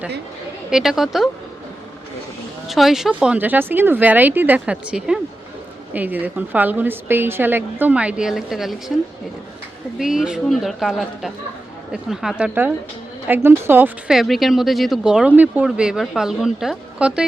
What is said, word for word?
এটা কত? ছয়শো পঞ্চাশ। আজকে কিন্তু ভ্যারাইটি দেখাচ্ছি। হ্যাঁ, এই যে দেখুন ফাল্গুনি স্পেশাল একদম আইডিয়াল একটা কালেকশন। এই যে খুবই সুন্দর কালারটা দেখুন, হাতাটা একদম সফট ফ্যাব্রিকের মধ্যে, যেহেতু গরমে পড়বে এবার ফাল্গুনটা। কত